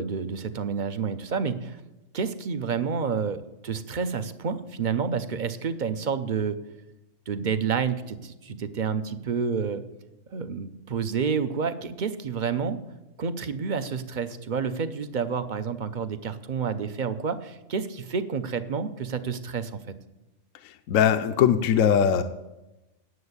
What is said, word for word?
de de cet emménagement et tout ça, mais qu'est-ce qui vraiment, heu, te stresse à ce point finalement? Parce que est-ce que tu as une sorte de de deadline que tu t'ét tu t'étais un petit peu, heu, hem, posé ou quoi? Qu'est qu'est-ce qui vraiment contribue à ce stress? Tu vois? Le fait juste d'avoir par exemple encore des cartons à défaire ou quoi, qu'est-ce qui fait concrètement que ça te stresse en fait? Ben, comme tu l'as